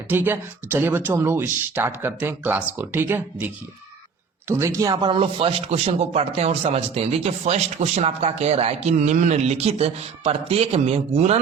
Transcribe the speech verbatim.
ठीक है। तो चलिए बच्चों हम लोग स्टार्ट करते हैं क्लास को, ठीक है। देखिए तो देखिए यहाँ पर हम लोग फर्स्ट क्वेश्चन को पढ़ते हैं और समझते हैं। देखिए फर्स्ट क्वेश्चन आपका कह रहा है कि निम्नलिखित प्रत्येक में गुणन